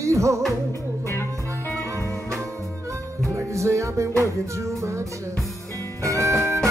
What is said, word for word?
home. Like you say, I've been working too much.